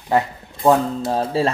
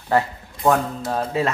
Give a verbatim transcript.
Đây, còn đây là